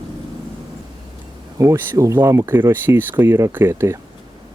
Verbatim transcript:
Ось уламки російської ракети.